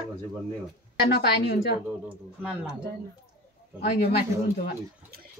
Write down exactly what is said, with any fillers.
नपानी हुन्छ मान लाग्छ अहिले माथि हुन्छ